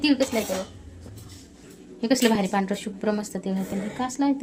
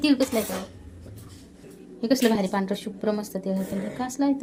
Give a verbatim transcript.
तीळ कसलं आहे तो हे कसलं भारी पांढरं शुभ्र मस्त तीळ आहे. कसला आहे